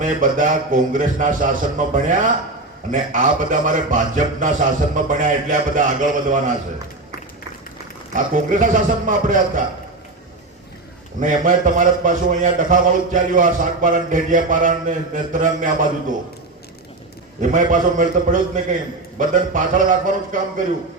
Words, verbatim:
અમે બધા કોંગ્રેસના શાસનમાં ભણ્યા અને આ બધા મારે ભાજપના શાસનમાં ભણ્યા એટલે આ બધા આગળ વધવાના છે. આ કોંગ્રેસના શાસનમાં આપણે હતા અને એમાં તમારે પાછું અહીંયા ડખાવાળું જ ચાલ્યું. આ શાકપારા ઢેઢિયાપારા ને નેત્રંગ ને આ બાજુ તો એમાં પાછો મેળ તો પડ્યો જ ને કઈ બધા પાછળ રાખવાનું જ કામ કર્યું.